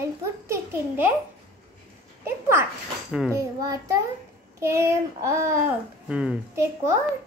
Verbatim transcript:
and put it in the, the pot. Hmm. The water came out. Hmm. They got